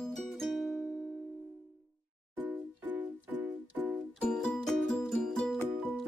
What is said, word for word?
(no speech)